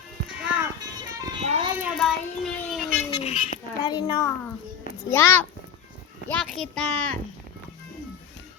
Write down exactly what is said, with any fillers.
Nah, boleh nyobain ini dari nol. Siap? Ya kita.